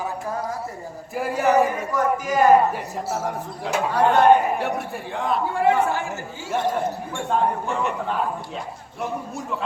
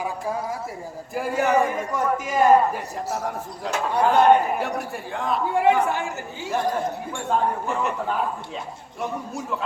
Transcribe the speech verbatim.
அரக்கானா தெரியாதா? தெரியாது. செத்தாதான சுடுகாடு எப்படி தெரியும்? மூணு